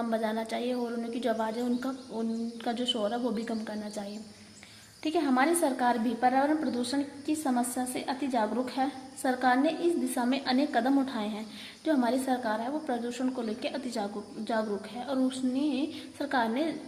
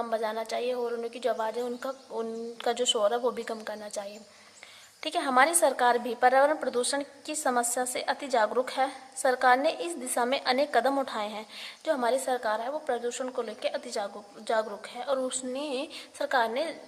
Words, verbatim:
कम बजाना चाहिए और उनकी जो आवाज़ है उनका उनका जो शोर है वो भी कम करना चाहिए। ठीक है, हमारी सरकार भी पर्यावरण प्रदूषण की समस्या से अति जागरूक है। सरकार ने इस दिशा में अनेक कदम उठाए हैं। जो हमारी सरकार है वो प्रदूषण को लेकर अति जागरूक जागरूक है और उसने सरकार ने